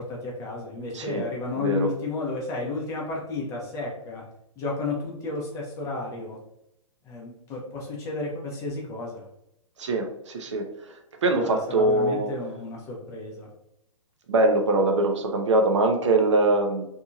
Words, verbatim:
portati a casa, invece sì, arrivano all'ultimo dove sai, l'ultima partita secca, giocano tutti allo stesso orario, eh, può, può succedere qualsiasi cosa. Sì, sì, sì. Che poi hanno fatto... veramente una sorpresa. Bello però davvero questo campionato, ma anche il...